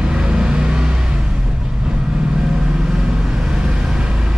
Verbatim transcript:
(no speech)